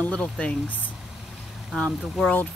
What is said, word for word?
little things. Um, the world